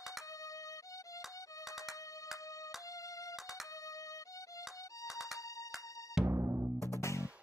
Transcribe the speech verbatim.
(no speech)